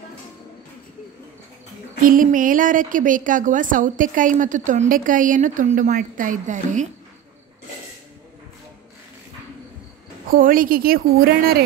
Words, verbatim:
ಇಲ್ಲಿ ಮೇಲಾರಕ್ಕೆ ಬೇಕಾಗುವ ಸೌತೆಕಾಯಿ ಮತ್ತು ತೊಂಡೆಕಾಯಿಯನ್ನು ತುಂಡು ಮಾಡ್ತಾ ಇದ್ದಾರೆ. ಹೋಳಿಗೆಗೆ ಹೂರಣ